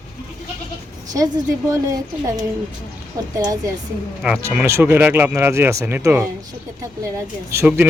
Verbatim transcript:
সে যদি বলে তাহলে আমি করতে রাজি আছি। আচ্ছা, মানে সুখে রাখলে আপনি রাজি আছেন, এই তো? সুখে থাকলে রাজি আছি। সুখ দিনে